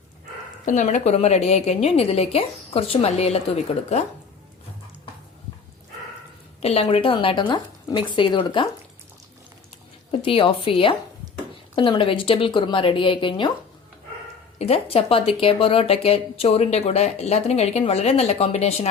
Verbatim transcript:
അപ്പം നമ്മുടെ കുറുമ റെഡിയായി കഴിഞ്ഞു. ഇനി ഇതിലേക്ക് കുറച്ച് മല്ലിയില തൂവി കൊടുക്കുക. എല്ലാം കൂടിയിട്ട് നന്നായിട്ടൊന്ന് മിക്സ് ചെയ്ത് കൊടുക്കാം. അപ്പോൾ തീ ഓഫ് ചെയ്യുക. അപ്പം നമ്മുടെ വെജിറ്റബിൾ കുറുമ റെഡിയായി കഴിഞ്ഞു. ഇത് ചപ്പാത്തിക്ക്, പൊറോട്ടയ്ക്ക്, ചോറിൻ്റെ കൂടെ എല്ലാത്തിനും കഴിക്കാൻ വളരെ നല്ല കോമ്പിനേഷൻ.